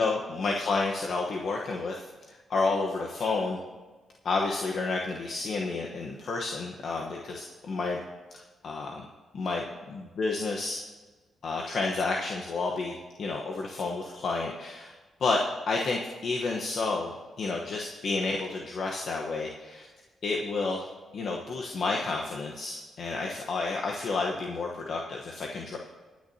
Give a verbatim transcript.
Uh, my clients that I'll be working with are all over the phone. Obviously, they're not going to be seeing me in, in person uh, because my um, my business uh, transactions will all be, you know, over the phone with the client. But I think even so, you know, just being able to dress that way, it will, you know, boost my confidence, and I, f- I, I feel I would be more productive if I can dr-